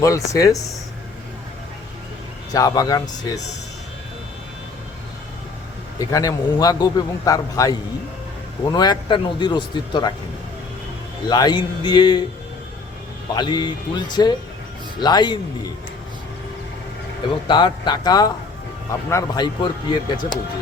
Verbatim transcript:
জঙ্গল শেষ, চা বাগান শেষ। এখানে মহুয়া গোপ এবং তার ভাই কোনো একটা নদীর অস্তিত্ব রাখেনি। লাইন দিয়ে বালি তুলছে, লাইন দিয়ে, এবং তার টাকা আপনার ভাইপোর পিয়ের কাছে পৌঁছে